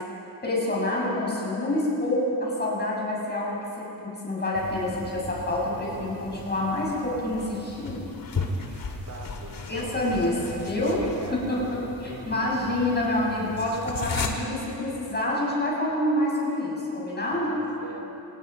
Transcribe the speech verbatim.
pressionado com ciúmes, ou a saudade vai ser algo que você, putz, não vale a pena sentir essa falta, eu prefiro continuar mais um pouquinho insistindo. Pensa nisso, viu? Imagina, meu amigo, pode contar comigo, se precisar, a gente vai falando mais sobre isso, combinado?